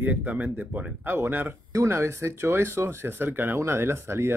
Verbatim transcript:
directamente ponen abonar y una vez hecho eso se acercan a una de las salidas